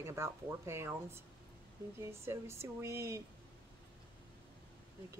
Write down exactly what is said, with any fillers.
about four pounds. And she's so sweet. Look